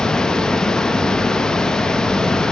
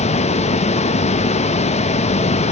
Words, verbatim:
(no speech)